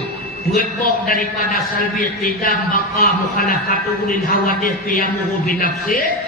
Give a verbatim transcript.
Wekok daripada salbi tidak maka mukhalafatu ulil hawadith qiyamuhu binafsi